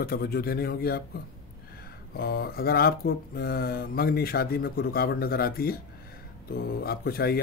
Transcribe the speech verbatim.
तवज्जो देनी होगी आपको। और अगर आपको मंगनी शादी में कोई रुकावट नज़र आती है तो आपको चाहिए